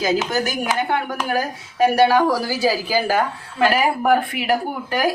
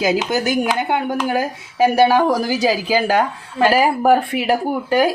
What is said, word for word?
ഇനിയിപ്പോൾ ഇത് ഇങ്ങനെ കാണുമ്പോൾ നിങ്ങൾ എന്താണാവോ എന്ന് വിചാരിക്കേണ്ട. നമ്മുടെ ബർഫിയുടെ കൂട്ട്